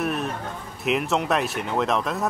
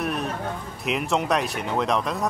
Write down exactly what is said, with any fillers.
是甜中带咸的味道，但是它